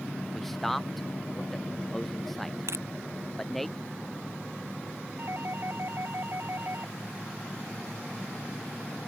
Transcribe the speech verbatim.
We stopped and looked at the imposing sight. But Nate...